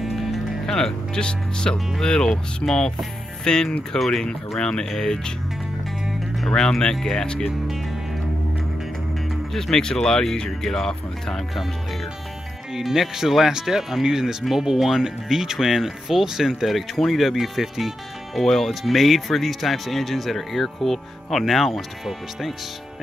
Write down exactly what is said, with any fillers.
kind of just, just a little small thin coating around the edge, around that gasket. It just makes it a lot easier to get off when the time comes later. Next to the last step, I'm using this Mobil one V-Twin full synthetic twenty W fifty oil. It's made for these types of engines that are air cooled. Oh, now it wants to focus. Thanks.